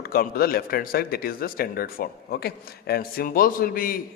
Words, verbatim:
come to the left hand side, that is the standard form. Okay, and symbols will be